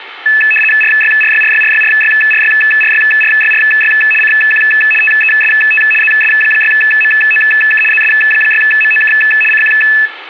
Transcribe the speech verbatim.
(no speech)